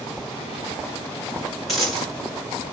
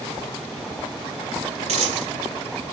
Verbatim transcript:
(no speech)